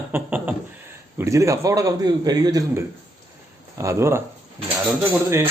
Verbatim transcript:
പിടിച്ചിട്ട് കപ്പ അവിടെ കമത്തി കഴുകി വെച്ചിട്ടുണ്ട്. അത് പറ ഞാനൊരുത്തം കൊടുത്ത്